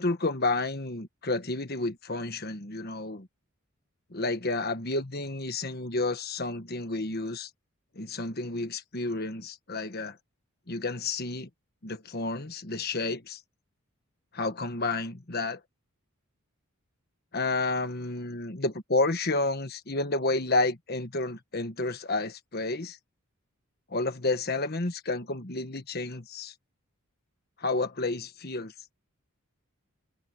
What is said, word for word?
to combine creativity with function, you know, like a, a building isn't just something we use, it's something we experience. Like uh, you can see the forms, the shapes, how combine that, um the proportions, even the way light enter, enters a space. All of these elements can completely change how a place feels.